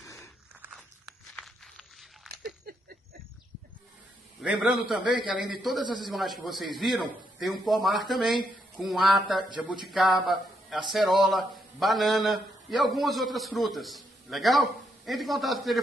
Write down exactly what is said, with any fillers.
Lembrando também que além de todas essas imagens que vocês viram, tem um pomar também, com ata, jabuticaba, acerola, banana e algumas outras frutas. Legal? Entre em contato com o telefone.